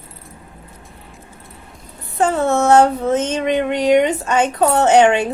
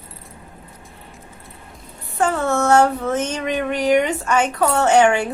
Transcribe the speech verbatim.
Some lovely rears I call earrings.